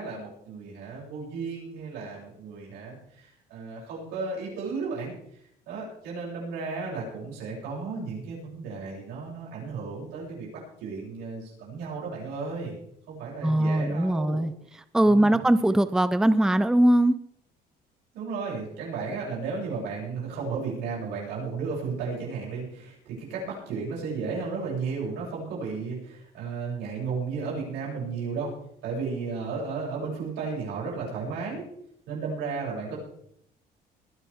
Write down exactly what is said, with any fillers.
là một người hả vô duyên hay là một người hả, ờ, không có ý tứ đó bạn. Đó, cho nên đâm ra á là cũng sẽ có những cái vấn đề nó nó ảnh hưởng tới cái việc bắt chuyện, ờ, lẫn nhau đó bạn ơi, không phải là Ờ, dễ đúng rồi. đâu. Ừ, mà nó Ừm. còn phụ thuộc vào cái văn hóa nữa, đúng không? Đúng rồi, căn bản á là nếu như mà bạn không ở Việt Nam mà bạn ở một nước ở phương Tây chẳng hạn đi, thì cái cách bắt chuyện nó sẽ dễ hơn rất là nhiều, nó không có bị, ờ, ngại ngùng như ở Việt Nam mình nhiều đâu. Tại vì ở ở ở bên phương Tây thì họ rất là thoải mái, nên đâm ra là bạn có